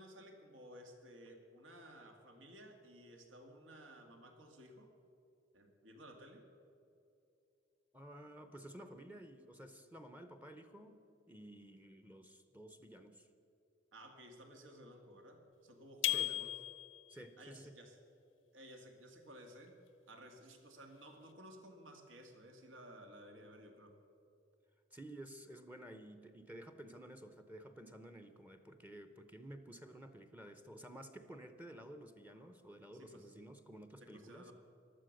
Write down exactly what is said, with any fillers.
sale como este, una familia y está una mamá con su hijo eh, viendo la tele. Ah, pues es una familia y, o sea, es la mamá, el papá, el hijo y los dos villanos. Ah, ok, están vestidos de blanco, ¿verdad? Son como jugadores de Sí, golf. sí, Ah, ya sí, sé, sí. ya sé. Eh, ya sé, ya sé cuál es, ¿eh? Arre, sí, o sea, no, no conozco más que eso, ¿eh? Sí la, la debería ver, yo creo. Sí, es, es buena y te, y te deja pensando en eso, o sea, te deja pensando en el como de por qué, por qué me puse a ver una película de esto. O sea, más que ponerte del lado de los villanos o del lado de Sí, los pues, asesinos, como en otras te fuiste, películas, ¿no?